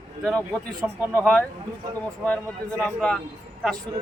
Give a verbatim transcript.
যেন গতি সম্পন্ন হয়, দ্রুততম সময়ের মধ্যে যেন আমরা কাজ শুরু